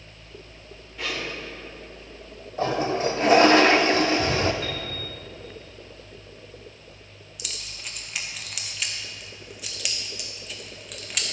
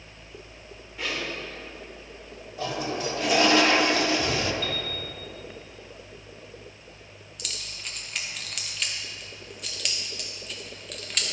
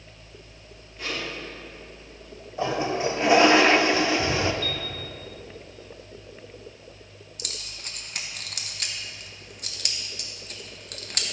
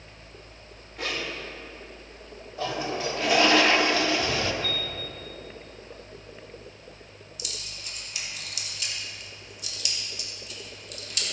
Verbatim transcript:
(no speech)